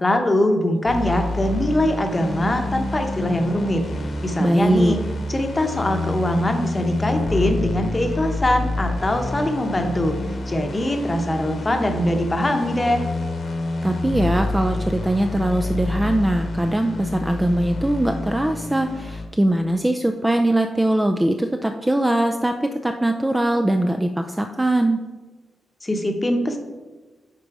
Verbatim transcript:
Lalu hubungkan ya ke nilai agama tanpa istilah yang rumit. Misalnya nih, Baik, cerita soal keuangan bisa dikaitin dengan keikhlasan atau saling membantu. Jadi terasa relevan dan mudah dipahami deh. tapi ya kalau ceritanya terlalu sederhana, kadang pesan agamanya itu nggak terasa. Gimana sih supaya nilai teologi itu tetap jelas, tapi tetap natural dan nggak dipaksakan? Sisipin